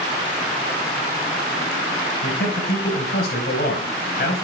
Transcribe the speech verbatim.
You kept the people in custody for long. Half